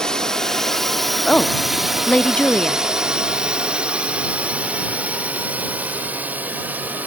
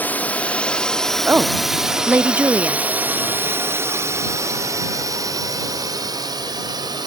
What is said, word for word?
Oh, Lady Julia.